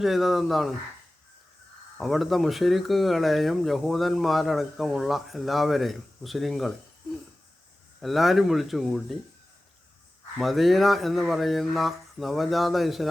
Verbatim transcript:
ചെയ്തതെന്താണ്? അവിടുത്തെ മുശ്രിക്കുകളെയും യഹൂദന്മാരടക്കമുള്ള എല്ലാവരെയും, മുസ്ലിങ്ങൾ എല്ലാവരും വിളിച്ചു കൂട്ടി മദീന എന്ന് പറയുന്ന നവജാത ഇസ്ലാം